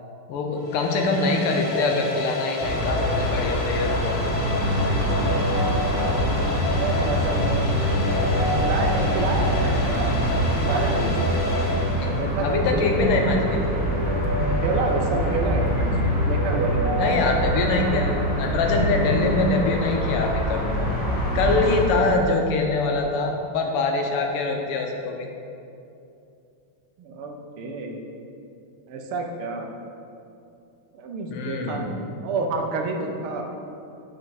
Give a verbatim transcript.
वो कम से कम नहीं खरीदते अगर पिलाना ही नहीं था। अभी तक एक भी नहीं मैच भी नहीं यार, डेब्यू नहीं किया नटराजन ने दिल्ली में, डेब्यू नहीं किया अभी तक। कल ही था जो खेलने वाला था पर बारिश आके रोक दिया उसको भी। ओके ऐसा क्या? ओ हाँ कल ही तो था।